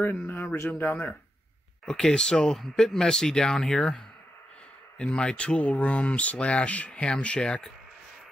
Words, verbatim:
and uh, resume down there. Okay, so a bit messy down here in my tool room slash ham shack.